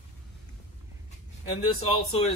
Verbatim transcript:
And this also is